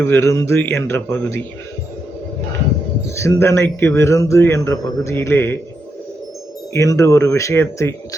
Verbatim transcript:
விருந்து என்ற பகுதி. சிந்தனைக்கு விருந்து என்ற பகுதியிலே இன்று ஒரு விஷயத்தை